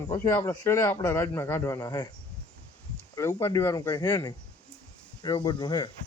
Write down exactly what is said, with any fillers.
પછી આપણે શેડે આપણે રાજમાં કાઢવાના હે એટલે ઉપાધિવાળું કંઈ છે નહીં એવું બધું છે.